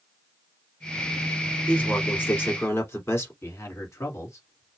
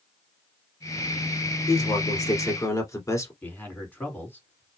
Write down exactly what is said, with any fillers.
These walking sticks have grown up the best way. Had her troubles.